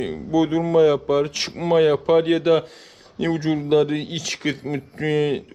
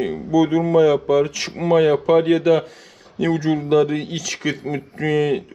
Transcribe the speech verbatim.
bodurma yapar, çıkma yapar ya da vücutları iç kısmı